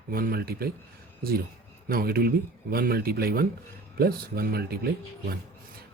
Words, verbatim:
one multiply zero. Now it will be one multiply one plus one multiply one.